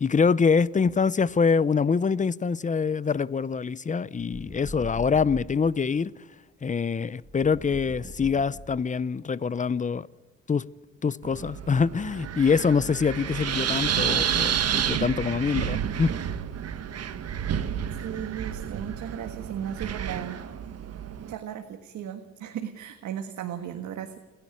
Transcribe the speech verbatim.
Y creo que esta instancia fue una muy bonita instancia de, de recuerdo, Alicia. Y eso, ahora me tengo que ir. Eh, espero que sigas también recordando tus, tus cosas. Y eso no sé si a ti te sirvió tanto o, o tanto como a mí, ¿verdad? Sí, listo. Muchas gracias, Ignacio, por la charla reflexiva. Ahí nos estamos viendo. Gracias.